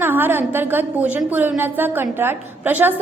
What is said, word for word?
आहार अंतर्गत भोजन पुरविण्याचा कंत्राट प्रशासन